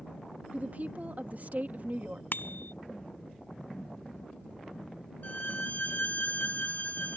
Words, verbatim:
To the people of the state of New York.